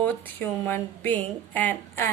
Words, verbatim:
both human being and animal.